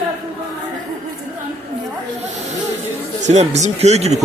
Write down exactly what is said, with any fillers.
Sinan bizim köy gibi